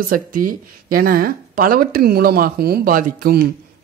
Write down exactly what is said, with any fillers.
சக்தி என பலவற்றின் மூலமாகவும் பாதிக்கும்.